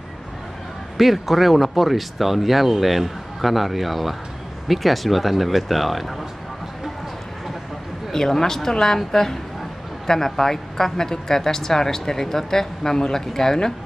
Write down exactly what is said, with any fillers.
Pirkko Reuna Porista on jälleen Kanarialla. Mikä sinua tänne vetää aina? Ilmastolämpö, tämä paikka. Mä tykkään tästä saaresta eritoten. Mä oon muillakin käynyt.